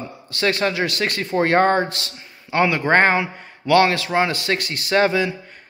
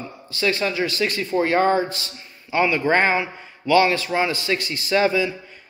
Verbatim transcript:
six hundred sixty-four yards on the ground. Longest run is sixty-seven.